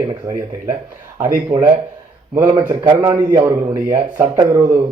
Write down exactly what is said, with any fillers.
எனக்கு சரியாக தெரியல. அதே போல் முதலமைச்சர் கருணாநிதி அவர்களுடைய சட்டவிரோத